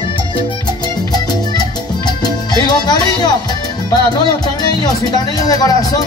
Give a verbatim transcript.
Y con cariño para todos los taneños y taneños de corazón.